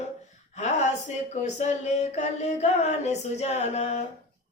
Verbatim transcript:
हास्य कुशल कल गान सुजाना।